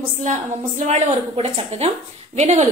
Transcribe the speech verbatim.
ముసల ముసలి వాళ్ళ వరకు కూడా చక్కగా వినగలుగుతారు.